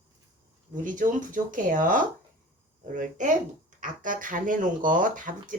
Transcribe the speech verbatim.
물이 좀 부족해요. 이럴 때 아까 간해 놓은 거 다부집